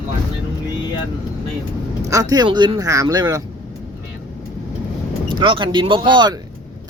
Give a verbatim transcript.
หวังในโรงเรียนนี่อ้าวเที่ยวอื่นหามเลยมั้ยเนาะแม่นเนาะคันดินบ่พอ